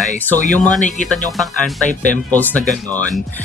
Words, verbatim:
So, yung mga nakikita nyo pang anti-pimples na ganon,